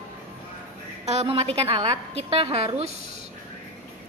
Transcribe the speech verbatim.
e, mematikan alat, kita harus